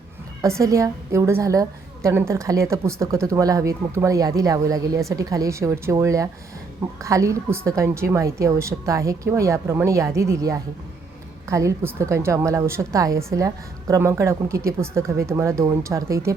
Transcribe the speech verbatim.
असं लिहा. एवढं झालं. त्यानंतर खाली आता पुस्तकं तर तुम्हाला हवी आहेत, मग तुम्हाला यादी लावावी लागेल. यासाठी खाली शेवटची ओळ लिहा. खालील पुस्तकांची माहिती आवश्यकता आहे किंवा याप्रमाणे यादी दिली आहे. खालील पुस्तकांची आम्हाला आवश्यकता आहे असं लिहा. क्रमांक टाकून किती पुस्तक हवे तुम्हाला, दोन चार, तर इथे